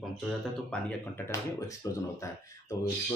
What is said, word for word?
Puncture हो जाता है तो पानी का कंटेक्ट आके एक्सप्लोजन होता है। तो